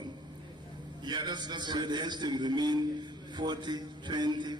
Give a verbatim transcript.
Yeah, that's, that's so right. It has to remain forty, twenty,